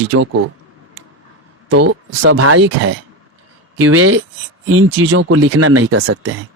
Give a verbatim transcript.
चीज़ों को, तो स्वाभाविक है कि वे इन चीज़ों को लिखना नहीं कर सकते हैं।